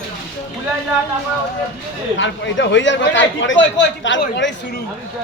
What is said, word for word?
এটা হয়ে যাবে, তারপরে তারপরে শুরু।